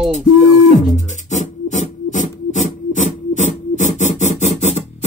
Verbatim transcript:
whole little sections of it.